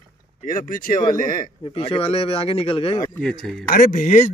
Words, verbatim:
ये तो पीछे वाले हैं, ये पीछे वाले आगे निकल गए। ये चाहिए, अरे भेज